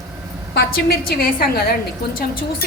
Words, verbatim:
పచ్చిమిర్చి వేసాం కదండి, కొంచెం చూసి